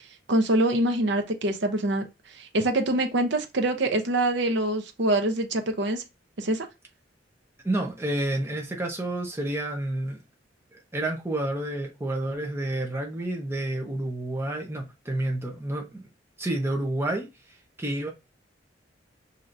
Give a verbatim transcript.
Con solo imaginarte que esta persona, esa que tú me cuentas, creo que es la de los jugadores de Chapecoense. ¿Es esa? No, eh, en este caso serían, eran jugador de, jugadores de rugby de Uruguay, no, te miento, no, sí, de Uruguay, que iba